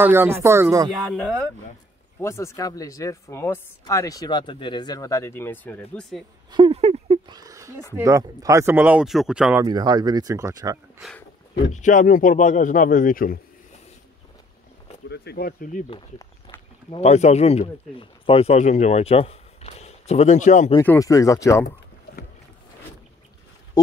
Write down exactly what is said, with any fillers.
i-am siciliană, poți să scapi lejer, frumos, are și roată de rezervă, dar de dimensiuni reduse. Este... Da, hai să mă laud și eu cu ce am la mine, hai, veniți încoace. Deci ce am eu în portbagaj, n-aveți niciunul. Spațiu liber. Hai să ajungem. Stai să ajungem aici. Să vedem ce am, că nici eu nu știu exact ce am.